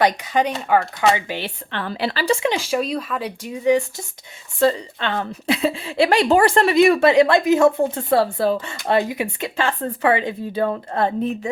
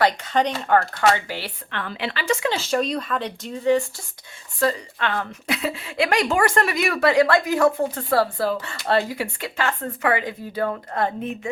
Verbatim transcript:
by cutting our card base. Um, and I'm just going to show you how to do this, just so um, it may bore some of you, but it might be helpful to some. So uh, you can skip past this part if you don't uh, need this.